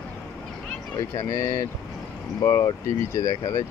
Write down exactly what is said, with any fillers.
ওইখানে বড় টিভিতে দেখা যায়।